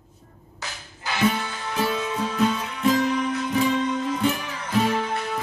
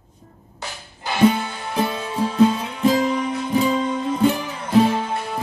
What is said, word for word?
(no speech)